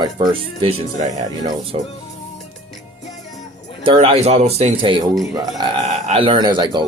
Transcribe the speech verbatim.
my first visions that I had, you know. So third eyes, all those things, hey, who, I, I learn as I go.